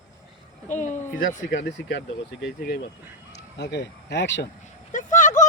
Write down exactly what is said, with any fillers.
কি যা শিখানি শিখার দেখো শিখাই শিখাই মাত্র ওকে অ্যাকশন